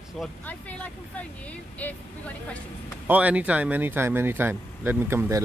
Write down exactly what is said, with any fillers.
So I feel I can phone you if we've got any questions. Oh, anytime, anytime, anytime. Let me come there.